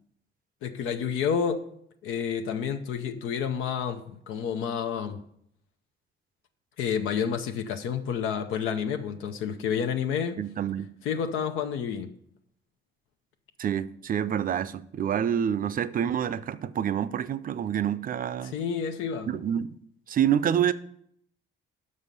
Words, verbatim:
Es que la Yu-Gi-Oh! Eh, también tuvi- tuvieron más, como más, eh, mayor masificación por la, por el anime, pues entonces los que veían anime, Sí, también. fijo, estaban jugando Yu-Gi. Sí, sí, es verdad eso. Igual, no sé, estuvimos de las cartas Pokémon, por ejemplo, como que nunca... Sí, eso iba. Sí, nunca tuve.